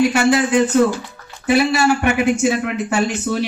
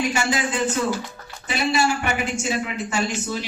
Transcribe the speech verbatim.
మీకు అందరికీ తెలుసు తెలంగాణ ప్రకటించినటువంటి తల్లి సోనియా